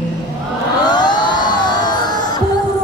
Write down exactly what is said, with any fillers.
(no speech)